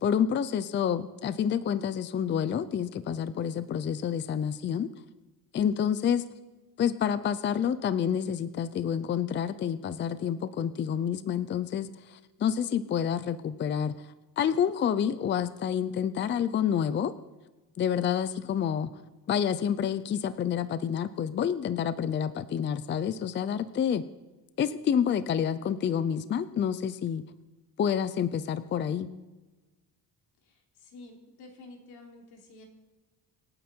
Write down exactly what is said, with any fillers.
por un proceso, a fin de cuentas es un duelo, tienes que pasar por ese proceso de sanación. Entonces, pues para pasarlo también necesitas, digo, encontrarte y pasar tiempo contigo misma. Entonces, no sé si puedas recuperar algún hobby o hasta intentar algo nuevo. De verdad, así como, vaya, siempre quise aprender a patinar, pues voy a intentar aprender a patinar, ¿sabes? O sea, darte ese tiempo de calidad contigo misma. No sé si puedas empezar por ahí. Sí, definitivamente sí.